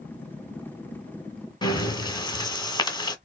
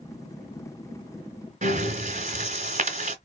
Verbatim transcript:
(no speech)